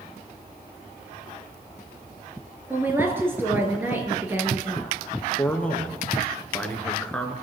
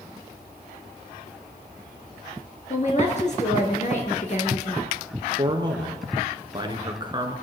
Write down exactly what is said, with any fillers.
When we left his door in the night, he began to talk. For a moment, finding her calm